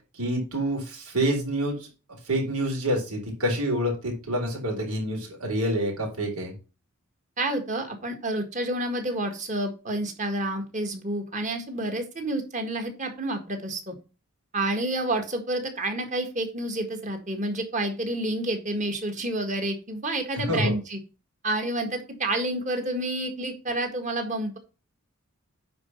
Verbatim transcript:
की तू phase news fake news जी असते ती कशी ओळखते? तुला कसं कळतं की ही न्यूज रिअल आहे का फेक आहे? काय होतं, आपण अ, रोजच्या जीवनामध्ये WhatsApp, Instagram, Facebook आणि असे बरेचसे न्यूज चॅनल आहेत, ते आपण वापरत असतो. आणि WhatsAppवर तर काही ना काही फेक न्यूज येतच राहते. म्हणजे काहीतरी लिंक येते Meshoची वगैरे किंवा एखाद्या हो, हो. ब्रँडची आणि म्हणतात की त्या लिंकवर तुम्ही क्लिक करा, तुम्हाला बंपर